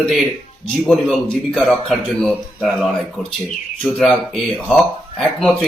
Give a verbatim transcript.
জীবন এবং জীবিকা রক্ষার জন্য তারা লড়াই করছে। সুতরাং এ হক একমাত্র